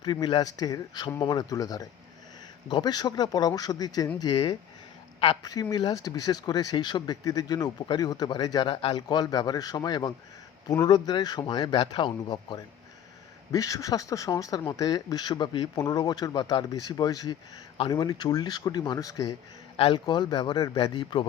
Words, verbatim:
অ্যাপ্রিমিলাস্টের সম্ভাবনা তুলে ধরে। গবেষকরা পরামর্শ দিচ্ছেন যে অ্যাপ্রিমিলাস্ট বিশেষ করে সেই সব ব্যক্তিদের জন্য উপকারী হতে পারে যারা অ্যালকোহল ব্যবহারের সময় এবং পুনরুদ্ধারের সময় ব্যথা অনুভব করেন। বিশ্ব স্বাস্থ্য সংস্থার মতে বিশ্বব্যাপী পনেরো বছর বা তার বেশি বয়সী আনুমানিক চল্লিশ কোটি মানুষকে অ্যালকোহল ব্যবহারের ব্যাধি প্রভাব